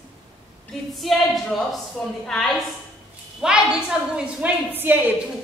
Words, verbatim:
the teardrops from the eyes. Why this has to do is when you tear a book,